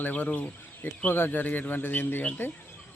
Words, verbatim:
ఎవరు ఎక్కువగా జరిగేటువంటిది ఏంటి అంటే